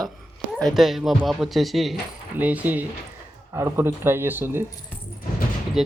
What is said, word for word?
అయితే మా పాప వచ్చేసి లేచి ఆడుకోనికి ట్రై చేస్తుంది.